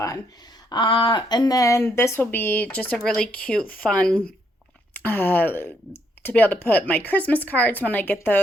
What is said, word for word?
fun. Uh, and then this will be just a really cute, fun, uh, to be able to put my Christmas cards when I get those.